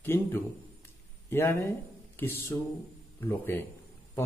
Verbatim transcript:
কিন্তু ইয়াৰে কিছু লোকে